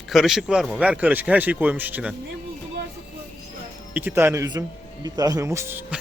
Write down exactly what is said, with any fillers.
Karışık var mı? Ver karışık. Her şeyi koymuş içine. Ne buldularsa koymuşlar. İki tane üzüm, bir tane muz.